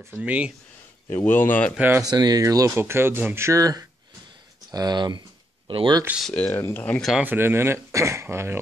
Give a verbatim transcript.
From me, it will not pass any of your local codes, I'm sure, um, but it works, and I'm confident in it. I don't